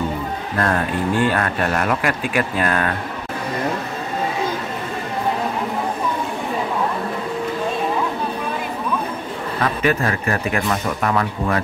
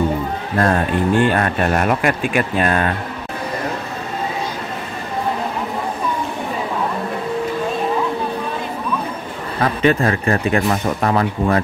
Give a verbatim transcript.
Nah, ini adalah loket tiketnya. Update harga tiket masuk Taman Bunga